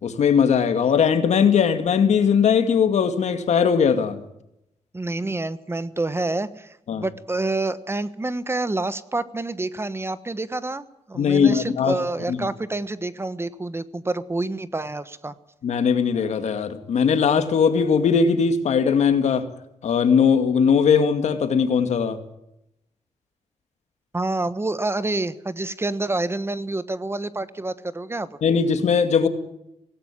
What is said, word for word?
उसमें ही मजा आएगा। और एंटमैन, क्या एंटमैन भी जिंदा है कि वो उसमें एक्सपायर हो गया था? नहीं नहीं, एंटमैन तो है। बट हाँ। एंटमैन का लास्ट पार्ट मैंने देखा नहीं, आपने देखा था? नहीं मैंने यार, सिर्फ अ, लास्ट यार काफी टाइम से देख रहा हूँ, देखूं देखूं पर हो ही नहीं पाया उसका। मैंने भी नहीं देखा था यार। मैंने लास्ट वो भी वो भी देखी थी स्पाइडरमैन का, अ, नो नो वे होम था, पता नहीं कौन सा था। हाँ वो अ, अरे हाँ, जिसके अंदर आयरन मैन भी होता है, वो वाले पार्ट की बात कर रहे हो क्या आप? नहीं नहीं, जिसमें जब वो